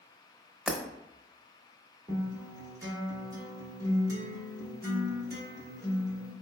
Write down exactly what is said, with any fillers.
(no speech)